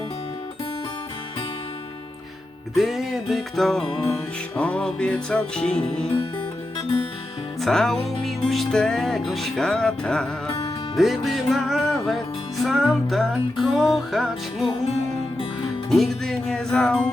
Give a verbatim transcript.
Gdyby ktoś obiecał ci całą miłość tego świata, gdyby nawet sam tak kochać mógł, nigdy nie zaufał.